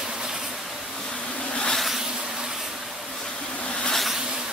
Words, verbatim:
(no speech)